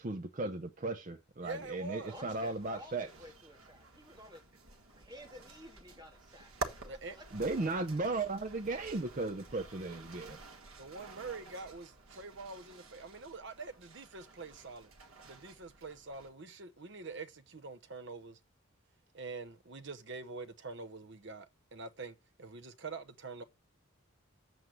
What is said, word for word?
was because of the pressure. Like, yeah, it and it, it's not all about sacks. They knocked Burrow out of the game because of the pressure they was getting. The one Murray got was Trayvon was in the face. I mean, it was, they had, the defense played solid. The defense played solid. We should we need to execute on turnovers, and we just gave away the turnovers we got. And I think if we just cut out the turnover.